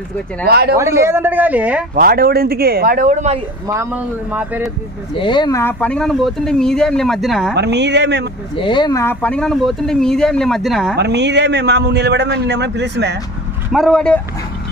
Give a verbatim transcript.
వాడేవాడు ఎందుకే వాడేవాడు మామూలు మా పేరు ఏ నా పనికి నన్ను పోతుంటే మీదేం లే మధ్యన మరి మీదేమే ఏ నా పనికి నన్ను పోతుంటే మీదేం లే మధ్యన మరి మీదేమే మామూలు నిలబడమే నేనేమన్నా పిలిచిమే మరి వాడు